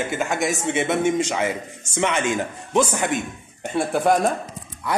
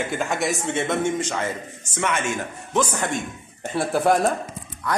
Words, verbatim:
كده حاجه اسم جايباه منين مش عارف، بس ما علينا. بص يا حبيبي، احنا اتفقنا